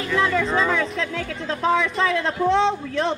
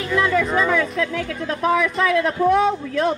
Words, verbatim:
Under swimmers could make it to the far side of the pool. You'll